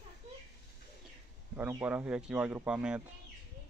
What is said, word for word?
Agora bora ver aqui o agrupamento.